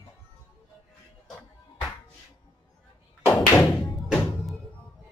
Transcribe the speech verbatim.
(no speech)